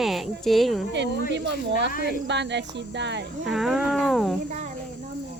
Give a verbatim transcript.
จริงเห็นพี่มนต์บอกว่าขึ้นบ้านอาชีพได้อ้าวได้เลยเนาะแม่